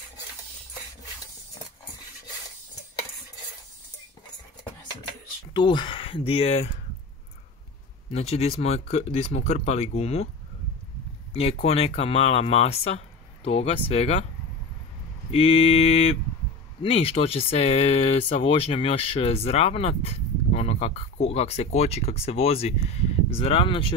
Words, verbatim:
Tu gdje, znači gdje smo, gdje smo krpali gumu je ko neka mala masa toga svega i ništa, će se sa vožnjom još zravnat, ono kak, kak se koči, kak se vozi, zravnat će